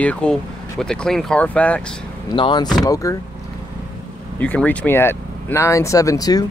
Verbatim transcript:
vehicle with the Clean Carfax non-smoker, you can reach me at nine seven two